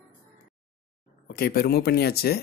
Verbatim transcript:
Okay, இப்போ remove பண்ணியாச்சு.